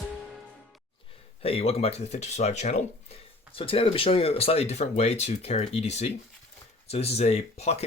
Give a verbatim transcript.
Hey, welcome back to the Fit to Survive channel. So today I'm going to be showing you a slightly different way to carry E D C. So this is a pocket